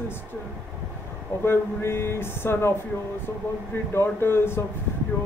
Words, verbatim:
sister, of every son of yours, of every daughters of yours.